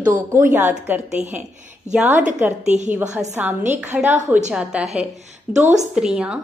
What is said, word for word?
दो को याद करते हैं। याद करते ही वह सामने खड़ा हो जाता है। दो स्त्रियां